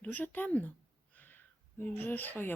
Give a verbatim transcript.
Дуже темно. І вже що, я